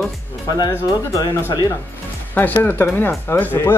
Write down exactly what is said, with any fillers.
Me faltan esos dos que todavía no salieron. Ah, ya lo terminás. A ver, sí. ¿Se puede